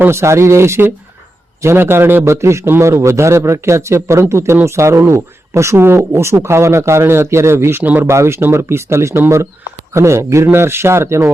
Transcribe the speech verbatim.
પણ સારી રહેશે, જેના કારણે બત્રીસ નંબર વધારે પ્રખ્યાત છે. પરંતુ તેનું સારોલું પશુઓ ઓછું ખાવાના કારણે અત્યારે વીસ નંબર, બાવીસ નંબર, પિસ્તાલીસ નંબર અને ગિરનાર ચાર તેનો